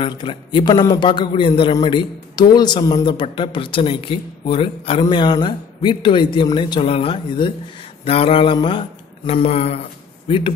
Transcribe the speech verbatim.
இருக்கிறேன். இப்போ நம்ம பார்க்கக்கூடிய இந்த ரெமெடி தோல் சம்பந்தப்பட்ட பிரச்சனைக்கு ஒரு அருமையான வீட்டு வைத்தியம்னே சொல்லலாம். இது தாராளமாக நம்ம வீட்டு